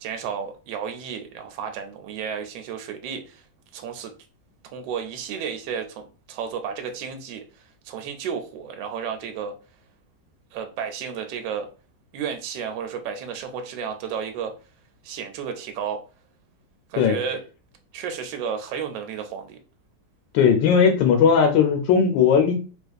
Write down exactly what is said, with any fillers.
减少徭役，然后发展农业，兴修水利，从此通过一系列一系列从操作，把这个经济重新救活，然后让这个呃百姓的这个怨气啊，或者说百姓的生活质量得到一个显著的提高，感觉确实是个很有能力的皇帝。对，因为怎么说呢，就是中国历